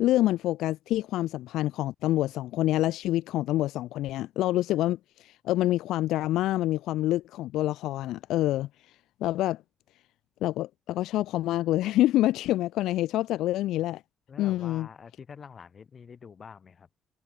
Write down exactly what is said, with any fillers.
เรื่องมันโฟกัสที่ความสัมพันธ์ของตำรวจสองคนนี้และชีวิตของตำรวจสองคนนี้เรารู้สึกว่าเออมันมีความดราม่ามันมีความลึกของตัวละครอ่ะเออแล้วแบบเราก็เราก็ชอบเขามากเลย มาทิวแมคคอนาเฮย์ชอบจากเรื่องนี้แหละแล้วอืแบบมว่าเอ่อซีซั่นหลังๆนี้นี่ได้ดูบ้างไหมครับ